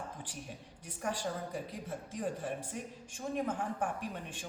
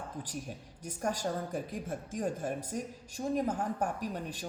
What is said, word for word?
पूछी है, जिसका श्रवण करके भक्ति और धर्म से शून्य महान पापी मनुष्यों